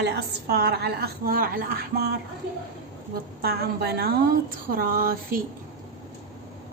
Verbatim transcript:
على اصفر على اخضر على احمر، والطعم بنات خرافي.